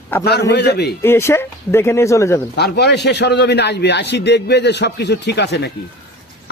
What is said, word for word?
আপনার হয়ে যাবে, এসে দেখে নিয়ে চলে যাবেন। তারপরে সে সরজমিনে আসবে, আসি দেখবে যে সবকিছু ঠিক আছে নাকি।